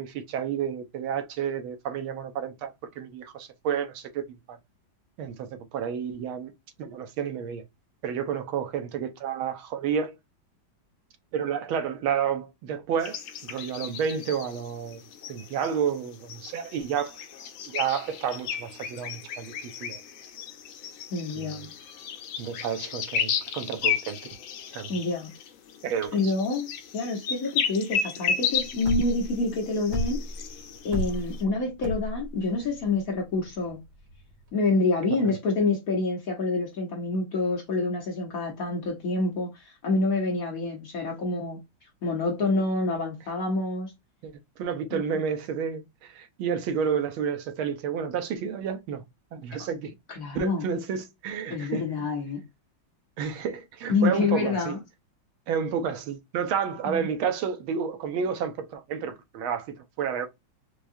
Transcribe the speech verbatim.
ficha ahí de T D A H, de familia monoparental, porque mi viejo se fue, no sé qué, pim pam. Entonces, pues por ahí ya no conocía ni me veía. Pero yo conozco gente que está jodida, pero la, claro, la, después, rollo a los veinte o a los veinte algo, o no sé, y ya, ya estaba mucho más saturado, mucho más difícil. Ya. Entonces, eso es contraproducente. Ya. Pero no, claro, es que es lo que tú dices, aparte que es muy difícil que te lo den, eh, una vez te lo dan, yo no sé si a mí ese recurso me vendría bien después de mi experiencia con lo de los treinta minutos, con lo de una sesión cada tanto tiempo, a mí no me venía bien, o sea, era como monótono, no avanzábamos. ¿Tú no has visto el meme ese de y el psicólogo de la Seguridad Social y dice, bueno, ¿te has suicidado ya? No, no sé qué. Claro, entonces, es verdad, ¿eh? Pues es un poco verdad. así. Es un poco así. No tanto. A ver, en mi caso, digo, conmigo se han portado bien, pero porque me daba cita fuera de